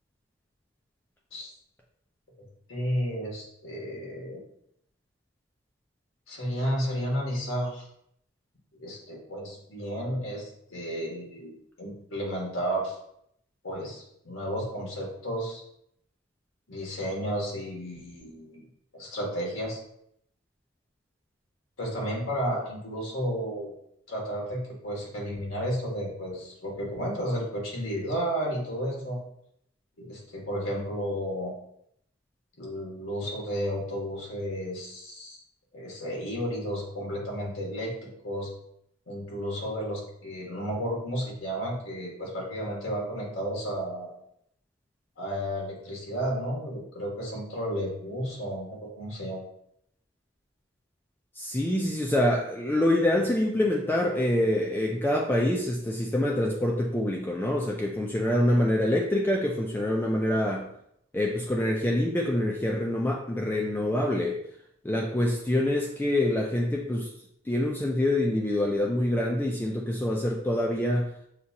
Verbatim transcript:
Sí, este, sería, sería analizar, este, pues bien, este, implementar, pues, nuevos conceptos, diseños y estrategias, pues también para incluso tratar de que, pues, eliminar esto de, pues, lo que comentas, del coche individual y todo esto. Este, por ejemplo, el uso de autobuses este, híbridos o completamente eléctricos, o incluso de los que no me acuerdo cómo se llaman, que pues prácticamente van conectados a, a electricidad, ¿no? Creo que son trolebús o no me acuerdo cómo se llama. Sí, sí, sí, o sea, lo ideal sería implementar eh, en cada país este sistema de transporte público, ¿no? O sea, que funcionara de una manera eléctrica, que funcionara de una manera, eh, pues con energía limpia, con energía renoma- renovable. La cuestión es que la gente, pues, tiene un sentido de individualidad muy grande y siento que eso va a ser todavía